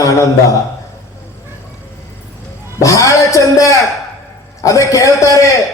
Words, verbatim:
ಆನಂದ ಬಹಳ ಚಂದ. ಅದಕ್ಕೆ ಹೇಳ್ತಾರೆ